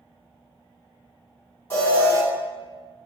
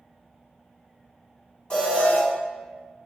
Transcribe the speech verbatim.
(no speech)